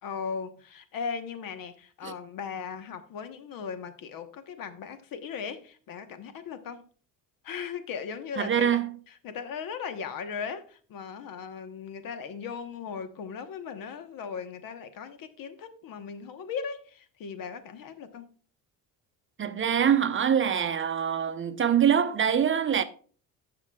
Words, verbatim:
Ồ, ê, nhưng mà nè, ờ, bà học với những người mà kiểu có cái bằng bác sĩ rồi ấy, bà có cảm thấy áp lực không? Kiểu giống như Thật là người ta ra người ta đã rất là giỏi rồi á, mà hả, người ta lại vô ngồi cùng lớp với mình á, rồi người ta lại có những cái kiến thức mà mình không có biết ấy, thì bà có cảm thấy áp lực không? thật ra họ là ờ, trong cái lớp đấy á, là